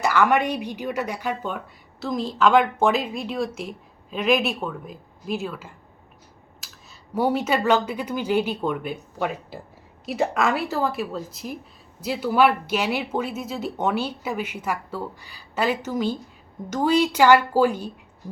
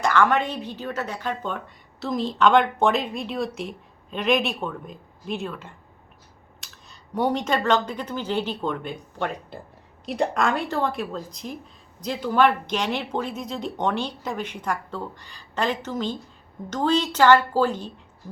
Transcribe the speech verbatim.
আমার এই ভিডিওটা দেখার পর তুমি আবার পরের ভিডিওতে রেডি করবে ভিডিওটা, মৌমিতার ব্লগ দেখে তুমি রেডি করবে পরেরটা। কিন্তু আমি তোমাকে বলছি যে তোমার জ্ঞানের পরিধি যদি অনেকটা বেশি থাকতো তাহলে তুমি দুই চার কলি